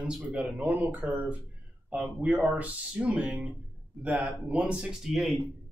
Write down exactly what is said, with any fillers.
We've got a normal curve. Uh, we are assuming that one sixty-eight